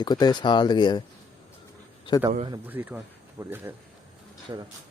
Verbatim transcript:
Có tay xa là kìa. Sao tao nó bút gì thôi. Bút gì hết. Sao đó.